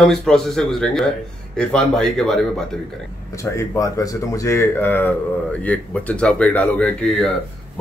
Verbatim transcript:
हम इस प्रोसेस से गुजरेंगे, इरफान भाई के बारे में बातें भी करेंगे। अच्छा एक बात, वैसे तो मुझे आ, ये बच्चन साहब का एक डायलॉग है कि